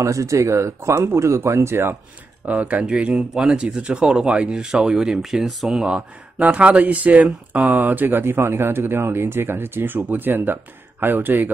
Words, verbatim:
呢是这个髋部这个关节啊，呃，感觉已经弯了几次之后的话，已经是稍微有点偏松了啊。那它的一些呃这个地方，你看这个地方连接杆是金属部件的，还有这个。